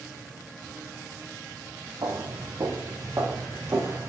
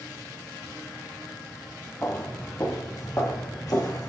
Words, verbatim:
(no speech)